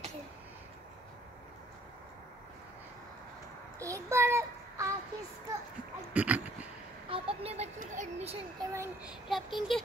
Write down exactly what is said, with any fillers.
एक बार आप इसका आप अपने बच्चे को एडमिशन करवाएंगे, फिर आप कहेंगे